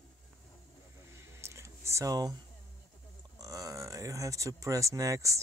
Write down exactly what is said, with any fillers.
So uh, you have to press next.